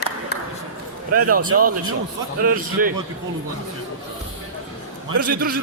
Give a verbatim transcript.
Predao se, odlično. Drži. Drži, drži.